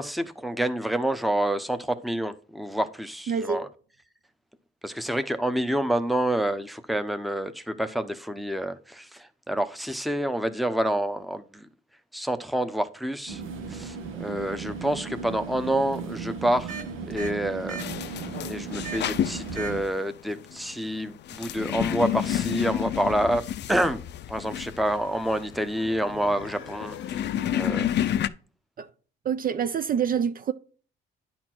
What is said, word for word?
principe qu'on gagne vraiment genre euh, cent trente millions, ou voire plus. Vas-y. Genre, parce que c'est vrai qu'en millions maintenant, euh, il faut quand même, euh, tu peux pas faire des folies. euh. Alors si c'est, on va dire, voilà, en, en bu- cent trente voire plus, euh, je pense que pendant un an, je pars et, euh, et je me fais des petites, euh, des petits bouts de un mois par-ci, un mois par-là. Par exemple, je sais pas, un mois en Italie, un mois au Japon. euh, Ok, bah ça c'est déjà du pro.